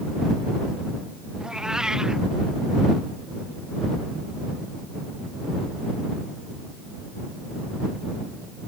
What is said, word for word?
(no speech)